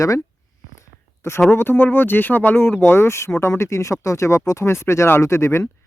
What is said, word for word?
যাবেন। তো সর্বপ্রথম বলবো যেসব আলুর বয়স মোটামুটি তিন সপ্তাহ হচ্ছে বা প্রথম স্প্রে যারা আলুতে দেবেন